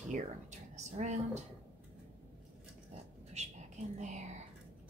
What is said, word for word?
here. Let me turn this around. That push back in there.